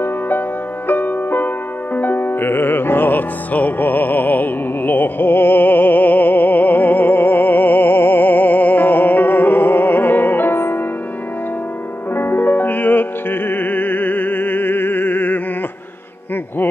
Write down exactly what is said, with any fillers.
Yetim